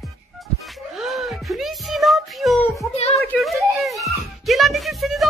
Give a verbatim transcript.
Hulusi ne yapıyor? Fatma gördün mü? Gel anneciğim seni de